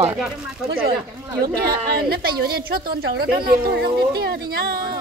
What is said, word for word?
Thôi rồi, dưỡng cái, nếp tay dưỡng cái chốt tuần trầu đó đó, nó tôi rong tiếp theo thì nhá.